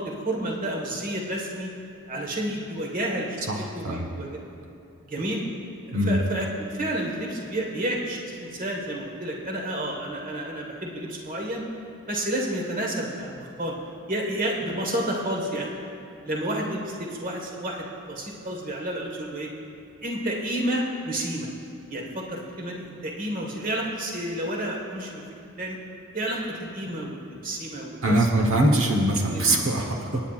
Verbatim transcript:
الفورمال ده او الزي الرسمي علشان يواجهها صح جميل. ففعلا اللبس بيعكس الانسان زي ما قلت لك. انا اه انا انا انا بحب لبس معين بس لازم يتناسب مع الاخبار. يا ببساطه خالص يعني لما واحد بيلبس لبس واحد واحد بسيط خالص بيعلق لبسه يقول له ايه؟ انت قيمه وسيمه. يعني فكر في الكلمه دي، انت قيمه وسيمه. ايه علاقه لو انا مش في الثاني ايه علاقه القيمه والسيمه؟ انا ما فهمتش المثل بصراحه.